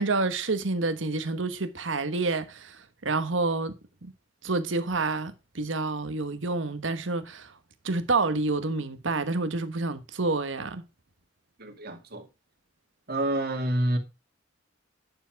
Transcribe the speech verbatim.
按照事情的紧急程度去排列，然后做计划比较有用，但是就是道理我都明白，但是我就是不想做呀。就是不想做。嗯，